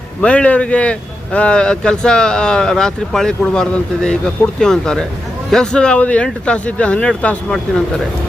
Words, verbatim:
ಮಹಿಳೆಯರಿಗೆ ಕೆಲಸ ರಾತ್ರಿ ಪಾಳಿ ಕೊಡಬಾರ್ದಂತಿದೆ, ಈಗ ಕೊಡ್ತೀವಿ ಅಂತಾರೆ. ಕೆಲಸದ ಅವಧಿ ಎಂಟು ತಾಸಿದ್ದೆ ಹನ್ನೆರಡು ತಾಸು ಮಾಡ್ತೀನಿ ಅಂತಾರೆ.